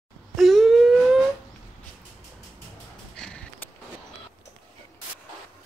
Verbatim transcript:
(no speech)